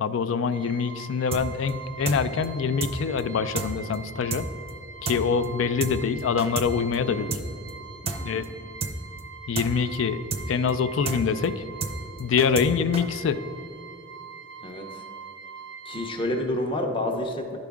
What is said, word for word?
Abi o zaman yirmi ikisinde ben en, en erken yirmi iki hadi başladım desem staja. Ki o belli de değil, adamlara uymaya da bilir. E, yirmi iki en az otuz gün desek diğer ayın yirmi ikisi. Evet. Ki şöyle bir durum var, bazı işletme